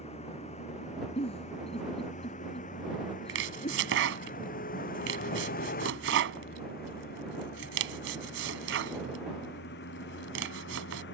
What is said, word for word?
(no speech)